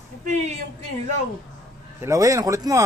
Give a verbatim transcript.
Hindi, yung kinilaw. Kilawin, ang kulit mo ah.